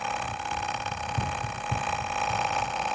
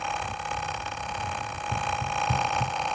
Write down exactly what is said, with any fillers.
(no speech)